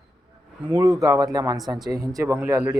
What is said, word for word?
मूळ गावातल्या माणसांचे ह्यांचे बंगले ऑलरेडी